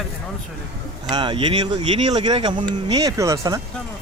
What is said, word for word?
Onu söyledim. Ha, yeni yılda yeni yıla girerken bunu niye yapıyorlar sana? Tamam.